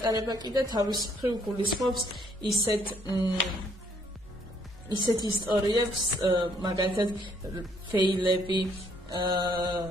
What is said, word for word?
ყარება კიდე თავის მხრივ გულისხმობს ისეთ ისეთ ისტორიებს, მაგალითად, ფეილები